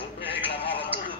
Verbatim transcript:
me reclamava todo